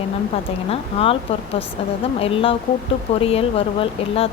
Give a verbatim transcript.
என்னென்னு பார்த்தீங்கன்னா all purpose, அதாவது எல்லா கூட்டு பொரியல் வறுவல் எல்லா